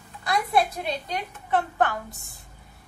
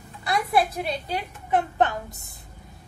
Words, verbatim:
unsaturated compounds.